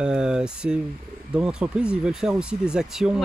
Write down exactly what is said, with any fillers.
Euh, c'est, dans l'entreprise, ils veulent faire aussi des actions